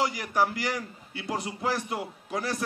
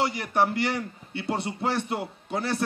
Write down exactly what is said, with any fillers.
Oye, también, y por supuesto, con ese